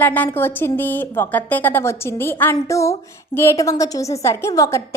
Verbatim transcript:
మాట్లాడడానికి వచ్చింది, ఒకతే కదా వచ్చింది అంటూ గేటు వంక చూసేసరికి ఒకతే